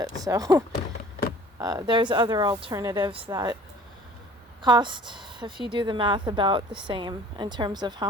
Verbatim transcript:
it. So uh, there's other alternatives that cost, if you do the math, about the same in terms of how